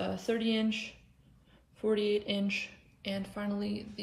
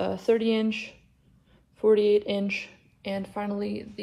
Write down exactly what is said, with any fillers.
a thirty inch, forty-eight inch, and finally the